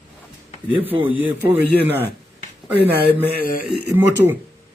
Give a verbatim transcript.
Ye for ye for ye na. Oh na me moto.